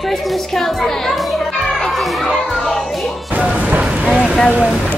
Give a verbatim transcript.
Christmas cards there. I cagüen.